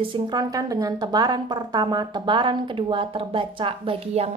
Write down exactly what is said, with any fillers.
Disinkronkan dengan tebaran pertama, tebaran kedua terbaca bagi yang